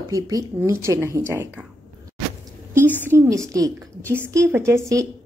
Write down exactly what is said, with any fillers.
कभी भी नीचे नहीं जाएगा। तीसरी मिस्टेक जिसकी वजह से